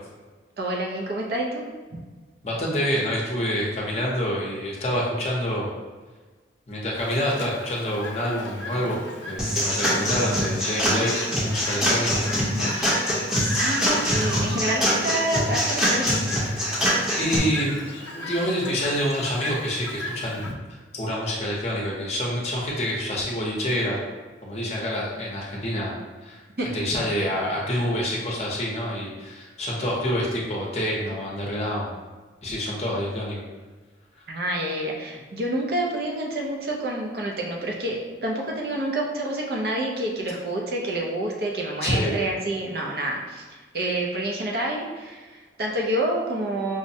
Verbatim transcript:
Hola, bien, ¿cómo estás tú? Bastante bien, hoy estuve caminando y estaba escuchando, mientras caminaba estaba escuchando un álbum nuevo eh, que me recomendaron de James Blake, música electrónica. Ah, ¿y en general te gusta trabajar con música? Y últimamente estoy saliendo con unos amigos que sí, que escuchan pura música electrónica, que son, son gente que es así bolichera, como dicen acá en Argentina, gente que sale a, a clubes y cosas así, ¿no? Y son todos clubes tipo techno, underground, y sí, son todos electrónicos. Ah, ya, ya, ya. Yo nunca he podido enganchar mucho con, con el tecno, pero es que tampoco he tenido nunca muchas voces con nadie que, que lo escuche, que le guste, que me muestre, Sí. así, no, nada. Eh, porque en general, tanto yo como